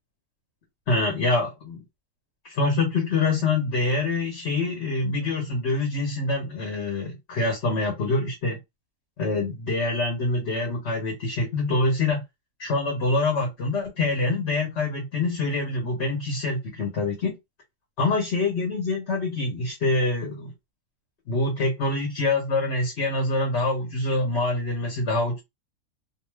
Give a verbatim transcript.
Ha, ya sonuçta Türk lirasının değeri şeyi e, biliyorsun döviz cinsinden e, kıyaslama yapılıyor. İşte e, değerlendi mi, değer mi kaybetti şeklinde. Dolayısıyla şu anda dolara baktığımda T L'nin değer kaybettiğini söyleyebilir. Bu benim kişisel fikrim tabii ki. Ama şeye gelince tabii ki işte bu teknolojik cihazların eskiye nazaran daha ucuza mal edilmesi, daha ucuz